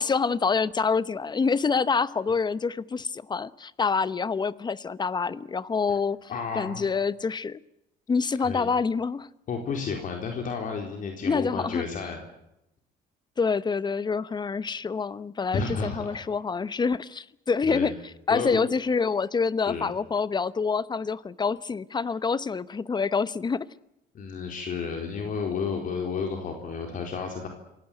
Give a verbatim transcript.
希望他们早点加入进来，因为现在大家好多人就是不喜欢大巴黎，然后我也不太喜欢大巴黎，然后感啊，觉就是你喜欢大巴可以，黎吗？我不喜欢，但是大巴黎今年进欧冠那就好。决赛，对对对，就是很让人失望。本来之前他们说好像是对，对，我而且尤其我是我这边的法国是，朋友比较多，他们就很高兴，看他们高兴我就不是特别高兴。嗯，是因为我有个我有个好朋友，他是阿森纳。